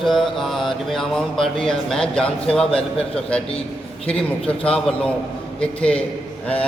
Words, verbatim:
ਜਿਵੇਂ ਆਮ ਆਦਮੀ ਪਾਰਟੀ ਆ, ਮੈਂ ਜਨ ਸੇਵਾ ਵੈਲਫੇਅਰ ਸੁਸਾਇਟੀ ਸ਼੍ਰੀ ਮੁਕਤਸਰ ਸਾਹਿਬ ਵੱਲੋਂ ਇੱਥੇ